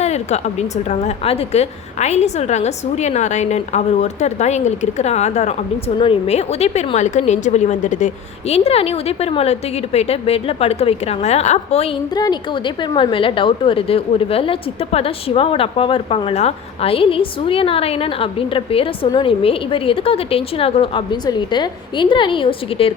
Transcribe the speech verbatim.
இருக்கா அப்படின்னு சொல்கிறாங்க. அதுக்கு ஐலி சொல்கிறாங்க, சூரிய நாராயணன் அவர் ஒருத்தர் தான் எங்களுக்கு இருக்கிற ஆதாரம் அப்படின்னு சொன்னோடையுமே உதயபெருமாளுக்கு நெஞ்சு வலி வந்துடுது. இந்திராணி உதயபெருமாளை தூக்கிட்டு போயிட்டு பெட்டில் படுக்க வைக்கிறாங்க. அப்போது இந்திராணிக்கு உதயபெருமாள் மேலே டவுட் வருது. ஒருவேளை சித்தப்பா தான் சிவாவோட அப்பாவாக இருப்பாங்களா? ஐலி சூரிய நாராயணன் அப்படின்ற பேரை சொன்னோடையுமே இவர் எதுக்காக டென்ஷன் ஆகணும் அப்படின்னு சொல்லிட்டு இந்திராணி யோசிச்சுக்கிட்டே இருக்கு.